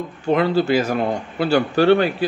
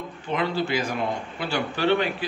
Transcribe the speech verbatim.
புகழ்ந்து பேசணும், கொஞ்சம் பெருமைக்கு